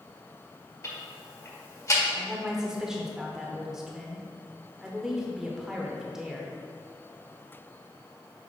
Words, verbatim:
I have my suspicions about that oldest twin. I believe he'd be a pirate if he dared.